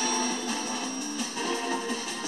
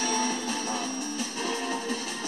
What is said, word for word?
(no speech)